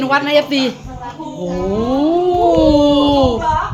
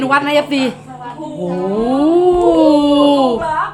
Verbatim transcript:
วัดนะเอฟซีโอ้